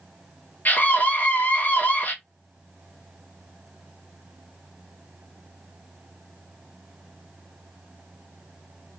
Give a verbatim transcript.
(no speech)